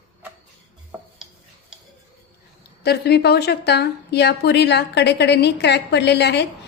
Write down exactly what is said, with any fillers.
तर तुम्ही पाहू शकता या पुरीला कडेकडेनी क्रॅक पडलेले आहेत.